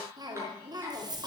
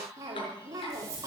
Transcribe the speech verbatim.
(no speech)